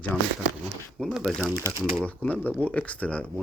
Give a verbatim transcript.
Canlı takımı. Bunlar da canlı takımda olur. Bunlar da bu ekstra.